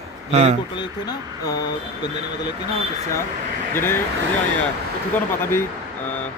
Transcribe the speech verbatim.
ਮਲੇਰਕੋਟਲੇ ਇੱਥੇ ਨਾ ਬੰਦੇ ਨੇ ਮਤਲਬ ਕਿ ਨਾ ਦੱਸਿਆ ਜਿਹੜੇ ਹਰਿਆਣੇ ਆ ਉੱਥੇ ਤੁਹਾਨੂੰ ਪਤਾ ਵੀ